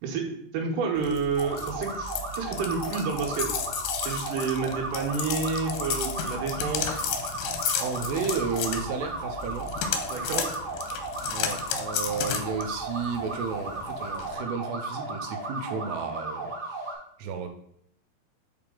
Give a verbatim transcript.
Mais c'est... T'aimes quoi le... Enfin, c'est... Qu'est-ce que t'aimes le plus dans le basket? C'est juste les... mettre des paniers, euh, la défense? En vrai, euh, les salaires principalement. D'accord. Ouais, euh, il y a aussi, bah, tu vois, en fait, on a une très bonne forme physique, donc c'est cool, tu vois, bah, euh, genre...